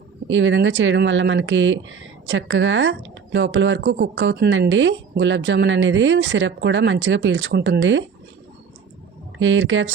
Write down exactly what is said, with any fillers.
ఈ విధంగా చేయడం వల్ల మనకి చక్కగా లోపల వరకు కుక్ అవుతుందండి. గులాబ్ జామున్ అనేది సిరప్ కూడా మంచిగా పీల్చుకుంటుంది. Air gaps